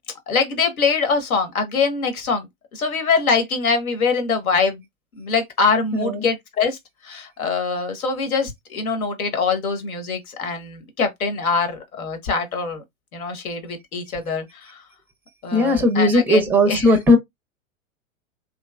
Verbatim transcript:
Like they played a song again, next song, so we were liking and we were in the vibe, like our mood Hmm. get pressed. Uh, so we just you know noted all those musics and kept in our uh, chat, or you know shared with each other. Yeah, uh, so and music is again also a tool.